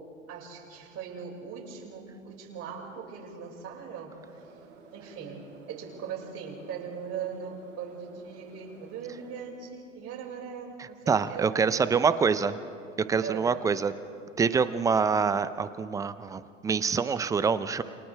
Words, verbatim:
Acho que foi no último, último álbum que eles lançaram. Enfim, é tipo como assim, pé demorando, olho de tigre, cabelo gigante, senhora amarela. Não sei o Tá, que eu quero lá. saber uma coisa. Eu quero saber uma Ah, coisa. Teve alguma alguma menção ao Chorão no show?